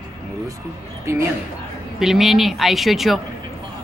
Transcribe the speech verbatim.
Пельмени. Пельмени, а еще что?